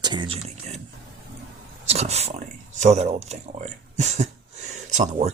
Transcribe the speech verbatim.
tangent again. It's kind of funny. Throw that old thing away. It's on the work